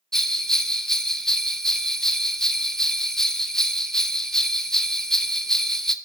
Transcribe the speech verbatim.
(no speech)